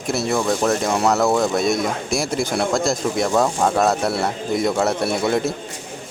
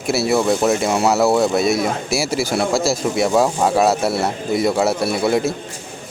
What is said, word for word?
screen જો ભાઈ ક્વોલિટીમાં માલ આવો હોય ભાઈ જોઈ લો તેત્રીસો ને પચાસ રૂપિયા ભાવ આ કાળા તલના જોઈ લો કાળા તલની ક્વોલિટી